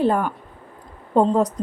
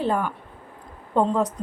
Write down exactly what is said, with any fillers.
ఇలా పొంగొస్తుంది.